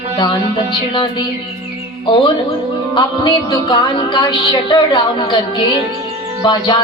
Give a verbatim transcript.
दान दक्षिणा दी और अपने दुकान का शटर डाउन करके बाजार